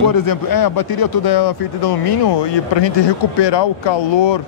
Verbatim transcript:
Por exemplo, é, a bateria toda ela é feita de alumínio e para a gente recuperar o calor